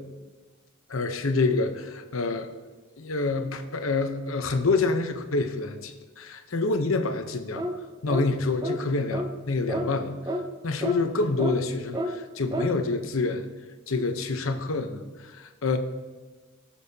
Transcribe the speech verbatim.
呃，是这个，呃，呃，呃，呃，很多家庭是可以负担得起的。但如果你得把它禁掉，那我跟你说，这课变两那个两万了，那是不是就是更多的学生就没有这个资源，这个去上课了呢？呃，